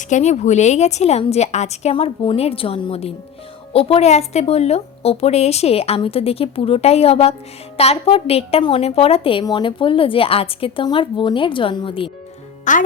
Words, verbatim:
আজকে আমি ভুলেই গেছিলাম যে আজকে আমার বোনের জন্মদিন। ওপরে আসতে বলল। ওপরে এসে আমি তো দেখে পুরোটাই অবাক। তারপর ডেটটা মনে পড়াতে মনে পড়লো যে আজকে তো আমার বোনের জন্মদিন। আর